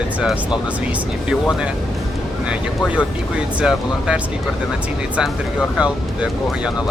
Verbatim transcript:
Це славнозвісні піони, якою опікується волонтерський координаційний центр YourHelp, до якого я належу.